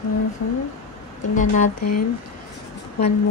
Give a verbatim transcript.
Mm-hmm. Tingnan natin. One more.